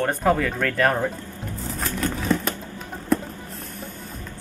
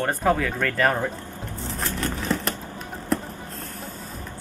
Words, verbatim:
Well, that's probably a grade down, right?